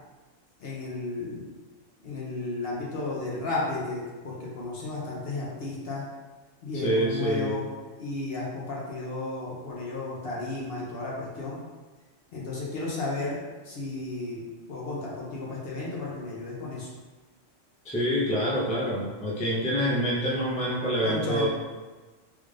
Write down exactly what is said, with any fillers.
en el, en el ámbito del rap, de, porque conoces bastantes artistas, viejos, sí, nuevos, sí. y has compartido con ellos tarima y toda la cuestión. Entonces quiero saber si puedo contar contigo para este evento para que me ayudes con eso. Sí, claro, claro. ¿A quién tienes en mente más o menos para el evento?